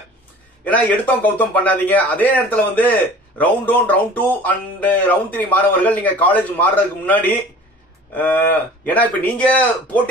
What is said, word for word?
ஏன்னா எடுத்தோம் கவுத்தம் பண்ணாதீங்க. அதே நேரத்துல வந்து round one round two and round three மாணவர்கள் நீங்க காலேஜ் மாறுறதுக்கு முன்னாடி, ஏன்னா இப்ப நீங்க போட்டி